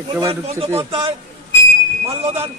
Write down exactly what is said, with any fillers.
Bandyopadhyay মাল্যদান